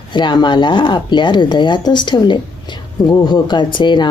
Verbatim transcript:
रामाला आपल्या हृदयातच ठेवले. गुहकाचे